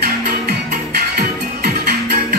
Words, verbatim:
(no speech)